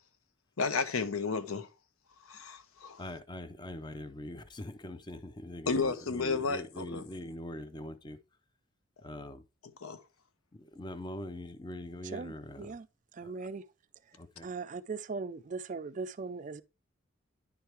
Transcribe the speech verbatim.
I, I can't bring him up though. I, I, I invite everybody that comes in. They, oh, you want some man, right? They, okay. they, they ignore it if they want to. Um, okay. Mama, are you ready to go sure. yet? Or, uh, yeah, I'm ready. Okay. Uh, this one, this one, this one is